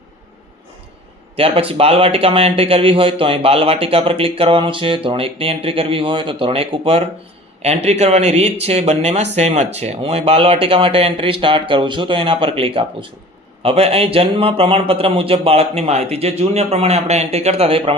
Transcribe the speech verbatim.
ત્યાર પછી બાલવાટિકામાં એન્ટ્રી કરવી હોય તો અહીં બાલવાટિકા પર ક્લિક કરવાનું છે। ધોરણ એકની એન્ટ્રી કરવી હોય તો ધોરણ એક ઉપર એન્ટ્રી કરવાની રીત છે બંનેમાં સેમ જ છે। હું અહીં બાલવાટિકા માટે એન્ટ્રી સ્ટાર્ટ કરું છું તો એના પર ક્લિક આપું છું। હવે અહીં જન્મ પ્રમાણપત્ર મુજબ બાળકની માહિતી જે જૂન્ય પ્રમાણે આપણે એન્ટ્રી કરતા હતા એ